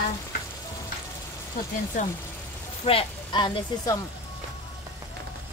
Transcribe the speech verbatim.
put in some fresh, and this is some